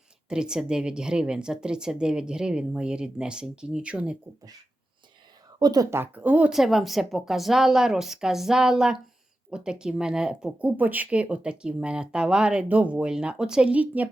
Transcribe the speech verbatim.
тридцять дев'ять гривень. За тридцять дев'ять гривень, мої ріднесенькі, нічого не купиш. Ото так. Оце вам все показала, розказала. Отакі в мене покупочки, отакі в мене товари, довольна. Оце літнє